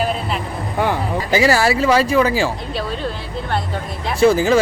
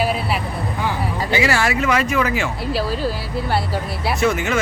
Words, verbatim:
എങ്ങനെ ആരെങ്കിലും വാങ്ങിച്ചു തുടങ്ങിയോ? ഇല്ല, ഒരു വാങ്ങി തുടങ്ങിയില്ല.